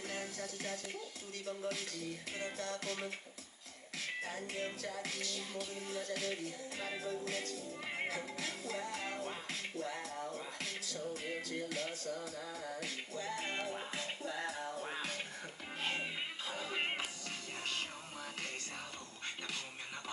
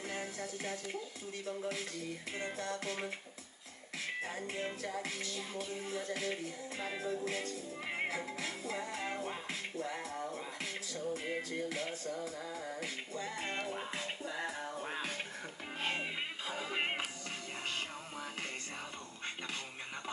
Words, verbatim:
난 자주자주 두리번거리지. 그러다 보면 안녕 자기 모르는 여자들이 말을 걸고 했지. 와우 와우 소리를 질러서 난 와우 와우